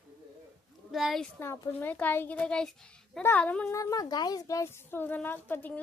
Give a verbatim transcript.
Guys நான் அப்போதுமே காய்க்கிறேன் guys. என்னடா அரை மணி நேரமா கைஸ் கைஸ் சொல்றேன்னா பார்த்தீங்களா?